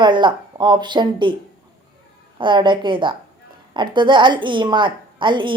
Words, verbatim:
വെള്ളം, option D. അതവിടെയൊക്കെ എഴുതാം. അടുത്തത് അൽ ഈമാൻ. അൽ